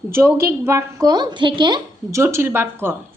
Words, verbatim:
যৌগিক বাক্য থেকে জটিল বাক্য।